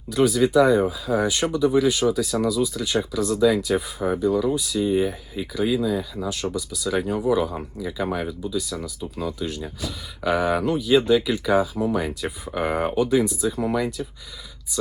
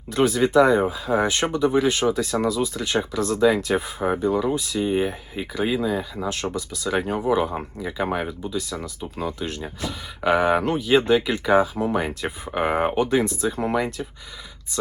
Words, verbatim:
Друзі, вітаю! Що буде вирішуватися на зустрічах президентів Білорусі і країни нашого безпосереднього ворога, яка має відбутися наступного тижня? Ну, є декілька моментів. Один з цих моментів –